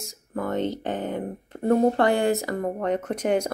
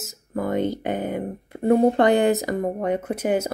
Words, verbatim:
my um, normal pliers and my wire cutters.